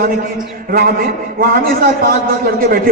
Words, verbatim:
जाने की राह में, वहां हमेशा पांच दस लड़के बैठे